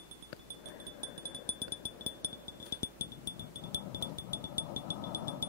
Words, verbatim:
(no speech)